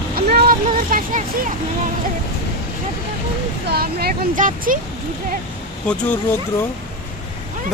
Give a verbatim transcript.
আমরাও আপনাদের পাশে আছি, আপনারা আমাদের সাথে থাকুন। তো আমরা এখন যাচ্ছি, প্রচুর রৌদ্র।